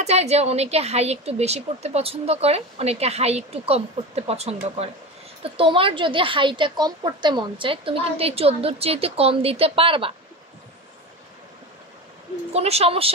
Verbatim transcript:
যায় যে অনেকে হাই একটু বেশি পড়তে পছন্দ করে, অনেকে হাই একটু কম পড়তে পছন্দ করে। তো তোমার যদি হাইটা কম পড়তে মন চায় তুমি কিন্তু এই চোদ্দোর চাইতে কম দিতে পারবা, কোনো সমস্যা